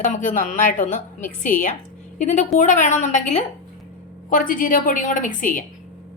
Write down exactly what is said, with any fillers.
നമുക്ക് നന്നായിട്ടൊന്ന് മിക്സ് ചെയ്യാം. ഇതിൻ്റെ കൂടെ വേണമെന്നുണ്ടെങ്കിൽ കുറച്ച് ജീരകപ്പൊടിയും കൂടെ മിക്സ് ചെയ്യാം.